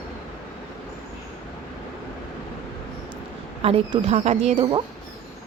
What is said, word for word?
আর একটু ঢাকা দিয়ে দেবো।